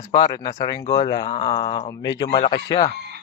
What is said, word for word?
Parit na Saringola, uh, medyo malaki siya.